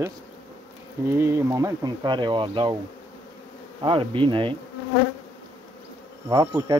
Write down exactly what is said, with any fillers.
și în momentul în care o adaug albinei, va putea